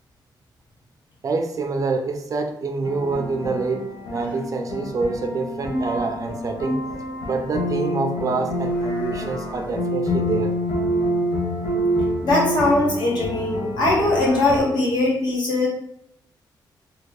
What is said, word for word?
That is similar. It's set in New York in the late nineteenth century, so it's a different era and setting, but the theme of class and ambitions are definitely there. That sounds intriguing. I do enjoy a period piece